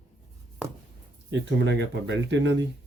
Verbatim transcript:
ਇੱਥੋਂ ਬਣਾਂਗੇ ਆਪਾਂ ਬੈਲਟ ਇਹਨਾਂ ਦੀ।